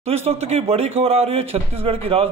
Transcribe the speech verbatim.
तो इस वक्त की बड़ी खबर आ रही है छत्तीसगढ़ की राजधानी